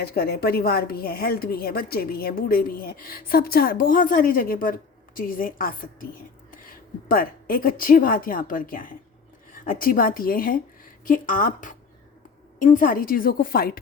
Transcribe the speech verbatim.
करें, परिवार भी है, हेल्थ भी है, बच्चे भी हैं, बूढ़े भी हैं, सब चाह बहुत सारी जगह पर चीज़ें आ सकती हैं। पर एक अच्छी बात यहाँ पर क्या है, अच्छी बात ये है कि आप इन सारी चीज़ों को फाइट